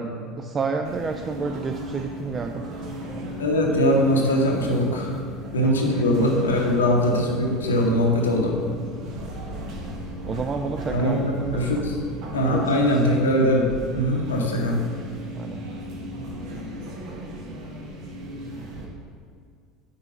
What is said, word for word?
Sayende gerçekten böyle geçmişe gittim geldim. Evet ya, nostalji yapmış olduk. Benim için iyi oldu. Böyle bir rahatlatıcı bir şey oldu, muhabbet oldu. O zaman bunu tekrar görüşürüz. Aynen, tekrar edelim. Hoşçakalın.